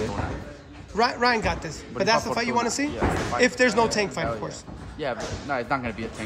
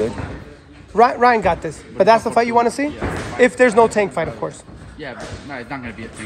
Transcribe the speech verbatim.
Ryan, Ryan got this, but, but that's the fight you want to see? Yeah, if there's no tank fight, of course. Yeah, but no, it's not going to be a tank.